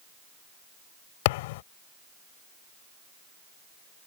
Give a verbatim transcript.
(no speech)